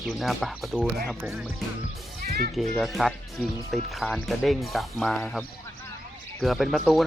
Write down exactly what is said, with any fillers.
อยู่หน้าปากประตูนะครับผมเมื่อกี้พี่เจก็ซัดยิงติดคานกระเด้งกลับมาครับเกือบเป็นประตู